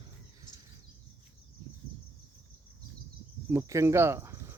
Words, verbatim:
ముఖ్యంగా